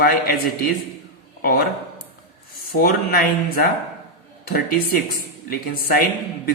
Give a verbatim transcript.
five as it is, or four nine जा thirty-six, लेकिन sign